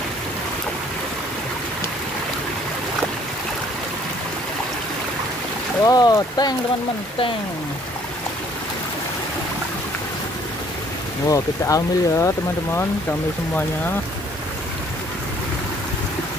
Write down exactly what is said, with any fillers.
Oh, tank teman-teman, tank. Wow, kita ambil ya teman-teman, kita ambil semuanya.